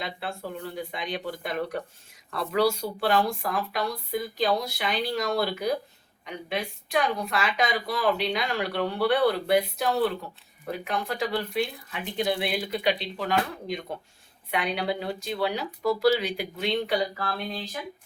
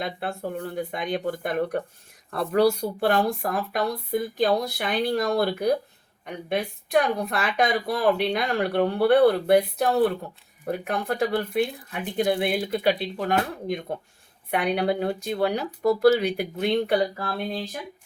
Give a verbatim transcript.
தான் சொல்லணும். இந்த சாரியை பொறுத்த அளவுக்கு அவ்வளோ சூப்பராகவும் சாஃப்டாகவும் சில்கியாகவும் ஷைனிங்காகவும் இருக்குது. அண்ட் பெஸ்ட்டாக இருக்கும். ஃபேட்டாக இருக்கும் அப்படின்னா நம்மளுக்கு ரொம்பவே ஒரு பெஸ்ட்டாகவும் இருக்கும். ஒரு கம்ஃபர்டபுள் ஃபீல், அடிக்கிற வெயிலுக்கு கட்டிட்டு போனாலும் இருக்கும். சாரி நம்பர் நூற்றி ஒன்று purple with green colour combination.